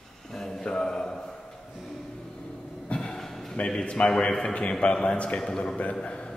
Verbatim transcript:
And uh, maybe it's my way of thinking about landscape a little bit.